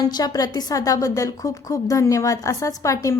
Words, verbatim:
प्रतिसादाबद्दल खूप खूप धन्यवाद. असाच पाठिंबा